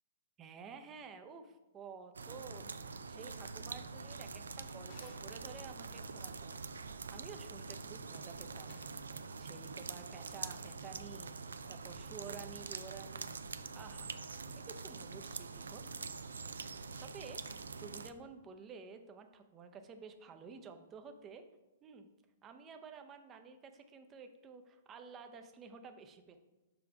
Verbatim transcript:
হ্যাঁ, হ্যাঁ, উফ! কত সেই ঠাকুমার ঝুলির একেকটা গল্প ধরে, ধরে আমাকে শোনাতো। আমিও শুনতে খুব মজা পেতাম। সেই তোমার পেঁচা, পেঁচানি, তারপর সুয়োরানি, যুয়োরানি। আহা! এগুলো খুব মধুর স্মৃতি গো। তবে তুমি যেমন বললে তোমার ঠাকুমার কাছে বেশ ভালোই জব্দ হতে, হুম, আমি আবার আমার নানির কাছে কিন্তু একটু আহ্লাদ আর স্নেহটা বেশি পেতাম।